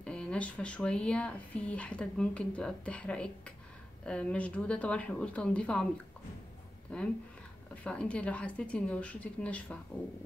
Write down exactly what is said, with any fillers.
ناشفة شوية، في حتت ممكن تبقى بتحرقك مشدودة. طبعا احنا بنقول تنظيف عميق، تمام. فانت لو حسيتي ان بشرتك ناشفة